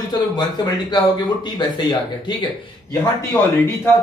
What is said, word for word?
तो वन से मल्टीप्लाई हो गया, वो टी वैसे ही आ गया, ठीक है। यहाँ टी ऑलरेडी था